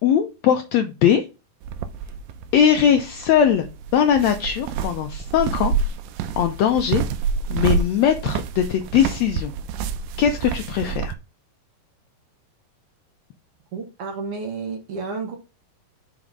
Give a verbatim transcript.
ou porte B, errer seul dans la nature pendant cinq ans, en danger, mais maître de tes décisions. Qu'est-ce que tu préfères? Armée yangu